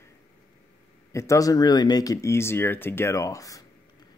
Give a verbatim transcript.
it doesn't really make it easier to get off.